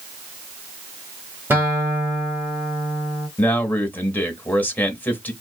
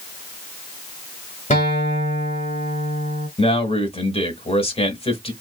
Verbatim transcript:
Now Ruth and Dick were a scant fifty